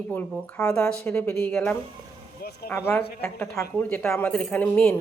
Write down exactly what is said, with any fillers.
বলবো, খাওয়া দাওয়া সেরে বেরিয়ে গেলাম আবার একটা ঠাকুর, যেটা আমাদের এখানে মেন